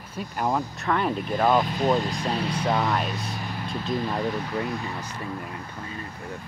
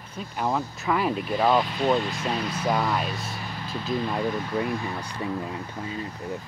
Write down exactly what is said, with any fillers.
I think I'm trying to get all four the same size to do my little greenhouse thing that I'm planning for the